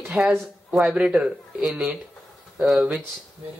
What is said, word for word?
It has vibrator in it, uh, which